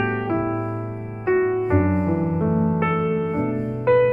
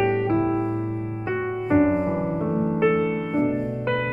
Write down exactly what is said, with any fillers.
(no speech)